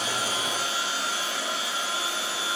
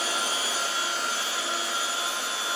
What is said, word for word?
(no speech)